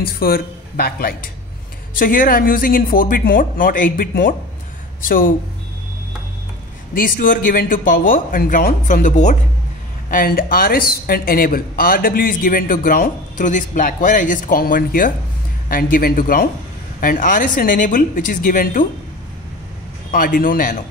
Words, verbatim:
for backlight. So here I am using in four bit mode, not eight bit mode. So these two are given to power and ground from the board, and R S and enable. R W is given to ground through this black wire. I just common here and given to ground, and R S and enable, which is given to Arduino Nano.